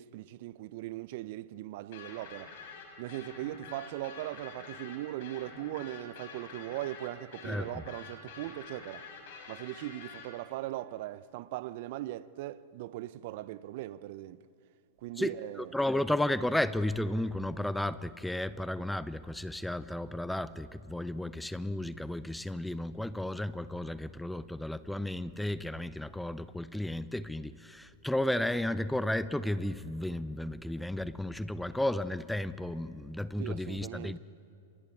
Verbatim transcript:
espliciti in cui tu rinunci ai diritti d'immagine dell'opera, nel senso che io ti faccio l'opera, te la faccio sul muro, il muro è tuo, ne, ne fai quello che vuoi e puoi anche coprire l'opera a un certo punto, eccetera. Ma se decidi di fotografare l'opera e stamparne delle magliette, dopo lì si porrebbe il problema, per esempio. Quindi sì, è... lo, trovo, lo trovo anche corretto, visto che comunque un'opera d'arte che è paragonabile a qualsiasi altra opera d'arte, che vuoi, vuoi che sia musica, vuoi che sia un libro, un qualcosa, è un qualcosa che è prodotto dalla tua mente, chiaramente in accordo col cliente, quindi troverei anche corretto che vi, che vi venga riconosciuto qualcosa nel tempo dal punto sì, di vista dei